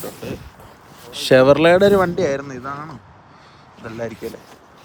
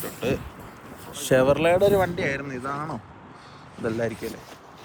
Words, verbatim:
ഷെവർലയുടെ ഒരു വണ്ടിയായിരുന്നു. ഇതാണോ? ഇതല്ലായിരിക്കുമല്ലേ.